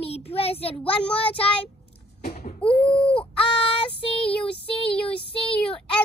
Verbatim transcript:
Me press it one more time. Ooh, ah, see you, see you, see you.